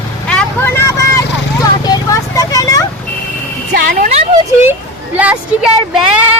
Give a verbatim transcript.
এখন আবার চটের বস্তা কেন? জানো না বুঝি প্লাস্টিকের ব্যাগ